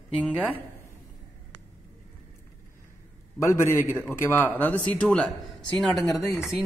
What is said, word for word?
இங்கே பல்ப் எரிய வைக்குது. ஓகேவா? அதாவது சி டூவில் சி நாட்டுங்கிறது சி